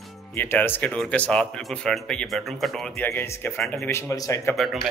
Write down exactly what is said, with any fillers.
ये टेरेस के डोर के साथ बिल्कुल फ्रंट पे ये बेडरूम का डोर दिया गया है। इसके फ्रंट एलिवेशन वाली साइड का बेडरूम है।